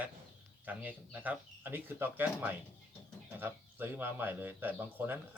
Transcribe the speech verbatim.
กันไงนะครับอันนี้คือเตาแก๊สใหม่นะครับซื้อมาใหม่เลยแต่บางคนนั้น